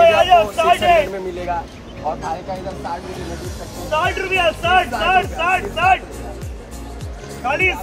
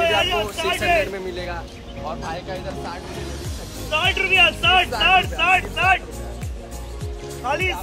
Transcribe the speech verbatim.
में मिलेगा और भाई का इधर साठ रुपये साठ रुपया साठ साठ साठ साठ खाली